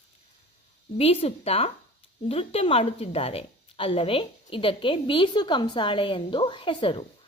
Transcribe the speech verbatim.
ಬೀಸುತ್ತಾ ನೃತ್ಯ ಮಾಡುತ್ತಿದ್ದಾರೆ ಅಲ್ಲವೇ? ಇದಕ್ಕೆ ಬೀಸು ಕಂಸಾಳೆ ಎಂದು ಹೆಸರು.